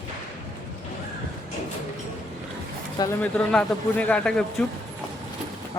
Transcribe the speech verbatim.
चला मित्रांनो, आता पुणे काटा गपचूप